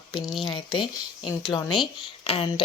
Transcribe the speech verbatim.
పిన్ని అయితే ఇంట్లోనే. అండ్